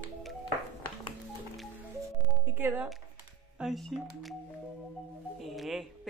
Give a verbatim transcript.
Y queda así. Eh,